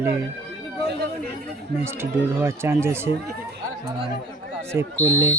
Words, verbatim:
ম্যাচটি ড্র হওয়ার চান্স আছে, আর সেভ করলে